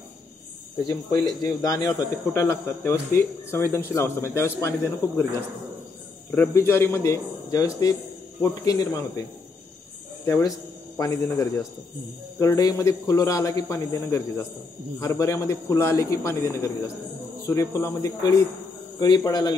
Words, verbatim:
त्याचे पहिले जे दाणे होतात ते फुटायला लागतात त्यावेळेस ते संवेदनशील अवस्था म्हणजे त्यावेळेस पाणी देणं खूप गरजेचं असतं. रब्बी ज्वारीमध्ये ज्यावेळेस ते पोटके निर्माण होते त्यावेळेस पाणी देणं गरजेचं असतं. करडईमध्ये फुलोरा आला की पाणी देणं गरजेचं असतं. हरभऱ्यामध्ये फुलं आले की पाणी देणं गरजेचं असतं. सूर्यफुलामध्ये कळी कळी पडायला लागली